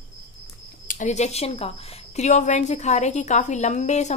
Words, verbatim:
Rejection का। Three of वेंड सिखा रहे कि काफी लंबे